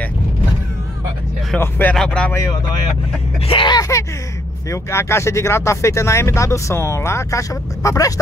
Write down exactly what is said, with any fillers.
Operar brava aí, ó. E a caixa de grau tá feita na M W Som. Lá a caixa pra prestar.